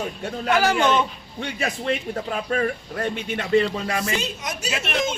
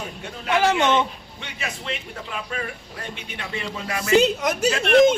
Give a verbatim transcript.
Ganun lang. Alam mo, we'll just wait with the proper remedy na available namin. See, uh,